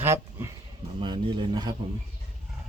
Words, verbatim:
ครับประมาณนี้เลยนะครับผม